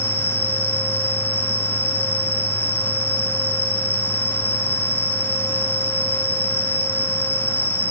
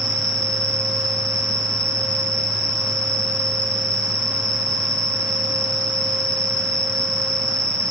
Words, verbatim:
(no speech)